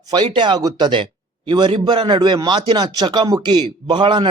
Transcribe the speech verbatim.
ಫೈಟೇ ಆಗುತ್ತದೆ. ಇವರಿಬ್ಬರ ನಡುವೆ ಮಾತಿನ ಚಕಮಕಿ ಬಹಳ